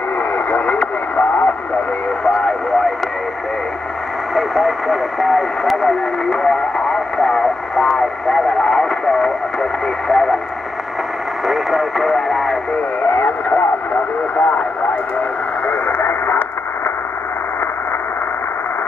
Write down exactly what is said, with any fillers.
Good evening, Bob. W five Y J C. Hey, thanks for the five seven, and you are also five seven, also fifty-seven. three K two N R B and Club W five Y J C. Thanks, Bob.